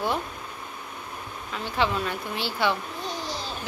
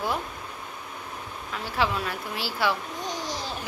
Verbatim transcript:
আমি খাবো না, তুমিই খাও।